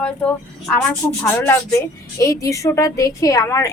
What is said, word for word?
হয়তো আমার খুব ভালো লাগবে। এই দৃশ্যটা দেখে আমার